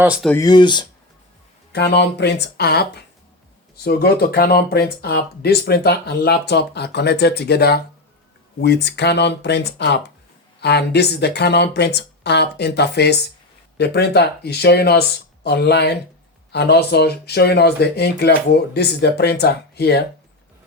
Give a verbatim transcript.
us to use Canon Print app. So go to Canon Print app. This printer and laptop are connected together with Canon Print app. And this is the Canon Print app interface. The printer is showing us online and also showing us the ink level. This is the printer here.